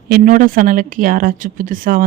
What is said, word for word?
என்னோட சேனலுக்கு யாராச்சும் புதுசாக